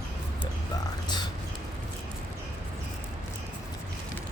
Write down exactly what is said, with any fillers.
Get that.